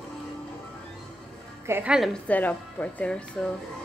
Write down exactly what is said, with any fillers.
Okay, I kind of set up right there, so